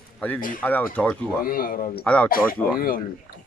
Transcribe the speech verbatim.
Hadi bir ala otosu var. Ala otosu var.